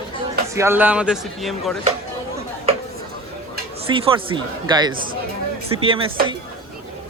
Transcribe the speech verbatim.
শিয়ালদা আমাদের সিপিএম করে, C for C guys, CPM S C